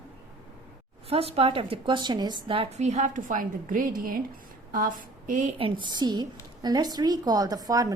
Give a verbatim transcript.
First part of the question is that we have to find the gradient of A and C. Now let's recall the formula.